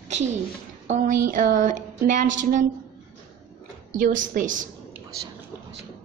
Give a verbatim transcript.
Key, only uh, management useless.